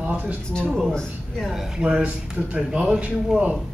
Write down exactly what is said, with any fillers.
Artists' tools. Yeah. Whereas the technology world